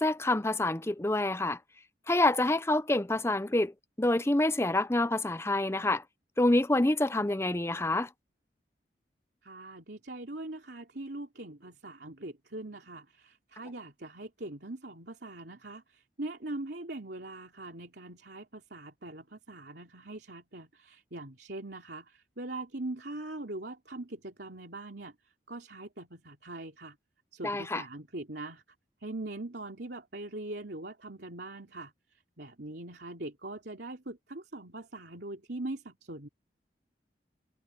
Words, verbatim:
แทรกคำภาษาอังกฤษด้วยค่ะถ้าอยากจะให้เขาเก่งภาษาอังกฤษโดยที่ไม่เสียรากเหง้าภาษาไทยนะคะตรงนี้ควรที่จะทำยังไงดีอะคะค่ะดีใจด้วยนะคะที่ลูกเก่งภาษาอังกฤษขึ้นนะคะถ้าอยากจะให้เก่งทั้งสองภาษานะคะแนะนำให้แบ่งเวลาค่ะในการใช้ภาษาแต่ละภาษานะคะให้ชัดนะอย่างเช่นนะคะเวลากินข้าวหรือว่าทำกิจกรรมในบ้านเนี่ยก็ใช้แต่ภาษาไทยค่ะส่วนได้ค่ะ ภาษาอังกฤษนะให้เน้นตอนที่แบบไปเรียนหรือว่าทำการบ้านค่ะแบบนี้นะคะเด็กก็จะได้ฝึกทั้งสองภาษาโดยที่ไม่สับสน